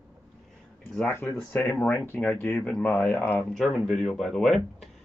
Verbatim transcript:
Exactly the same ranking I gave in my um, German video, by the way.